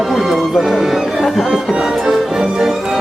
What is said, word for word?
Pójdę,